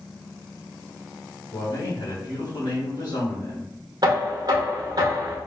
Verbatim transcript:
Bu havém had a beautiful name of his own then.